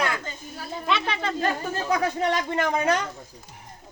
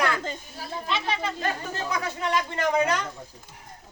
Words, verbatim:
তুমি কথা শোনা লাগবে না আমার না